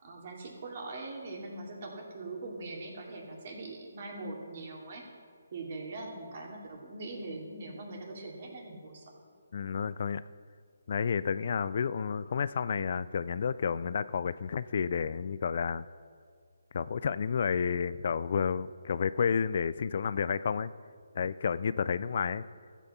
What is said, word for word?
Ờ, giá trị cốt lõi về văn hóa dân tộc các thứ vùng miền ấy có thể nó sẽ bị mai một nhiều ấy, thì đấy là một cái mà tớ cũng nghĩ đến nếu mà người ta cứ chuyển hết ra thành một sống. Ừ, nó là công nhận. Đấy thì tớ nghĩ là ví dụ không biết sau này là kiểu nhà nước kiểu người ta có cái chính sách gì để như kiểu là kiểu hỗ trợ những người kiểu vừa kiểu về quê để sinh sống làm việc hay không ấy. Đấy kiểu như tớ thấy nước ngoài ấy,